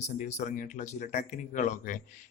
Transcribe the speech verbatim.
incentives ഇറങ്ങിയിട്ടുള്ള ചില ടെക്നിക്കുകളൊക്കെ